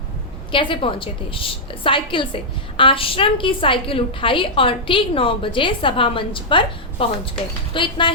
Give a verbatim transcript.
कैसे पहुंचे थे? साइकिल से। आश्रम की साइकिल उठाई और ठीक नौ बजे सभा मंच पर पहुंच गए। तो इतना